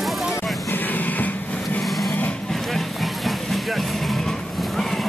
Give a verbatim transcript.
Good. Good.